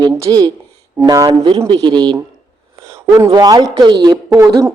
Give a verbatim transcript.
என்று நான் விரும்புகிறேன். உன் வாழ்க்கை எப்போதும்